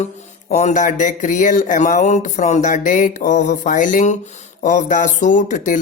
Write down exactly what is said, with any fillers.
on the decreal amount from the date of filing of the suit till